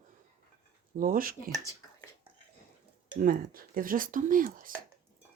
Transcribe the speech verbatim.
ложки меду. Ти вже стомилась.